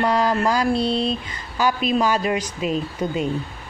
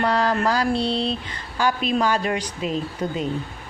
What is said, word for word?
Ma, Mommy, happy Mother's Day today.